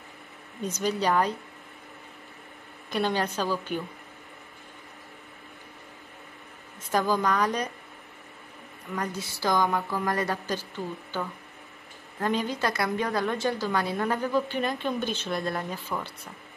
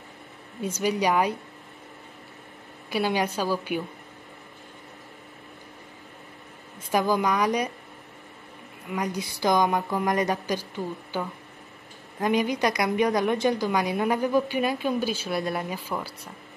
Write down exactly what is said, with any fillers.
Mi svegliai che non mi alzavo più. Stavo male, mal di stomaco, male dappertutto. La mia vita cambiò dall'oggi al domani, non avevo più neanche un briciolo della mia forza.